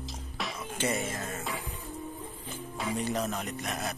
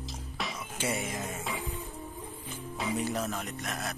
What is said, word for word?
Okay, yan. Umilaw na ulit lahat.